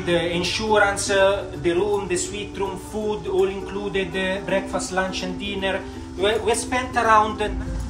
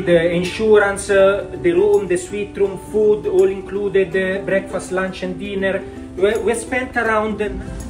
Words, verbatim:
The insurance, uh, the room, the suite room, food, all included, uh, breakfast, lunch and dinner. We, we spent around